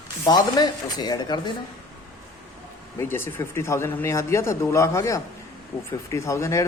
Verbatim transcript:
बाद में उसे ऐड कर देना भाई। जैसे फिफ्टी थाउजेंड हमने यहाँ दिया था, दो लाख आ गया, वो फिफ्टी थाउजेंड ऐड